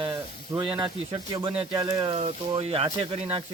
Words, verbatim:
જો એનાથી શક્ય બને ત્યારે તો એ હાથે કરી નાખશે.